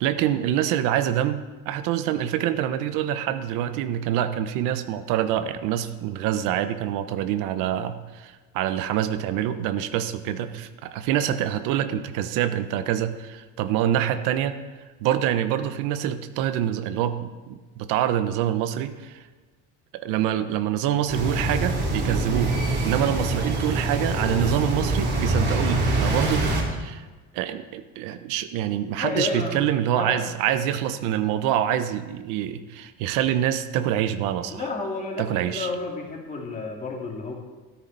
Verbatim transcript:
لكن الناس اللي عايزه دم هتعوز دم. الفكره انت لما تيجي تقول لحد دلوقتي ان كان لا كان في ناس معترضه، يعني ناس من غزه عادي كانوا معترضين على على اللي حماس بتعمله ده، مش بس وكده. في ناس هت... هتقول لك انت كذاب انت كذا. طب ما هو الناحيه التانيه برضه، يعني برضه في الناس اللي بتضطهد النظام، اللي هو بتعارض النظام المصري. لما لما النظام المصري بيقول حاجه بيكذبوه، انما لما اسرائيل تقول حاجه عن النظام المصري بيصدقوه. برضه يعني يعني محدش بيتكلم اللي هو عايز عايز يخلص من الموضوع، او عايز ي- ي- يخلي الناس تاكل عيش بمعنى صح، لا هو تاكل للأسف عيش. كده هما بيحبوا ال- برضه اللي هو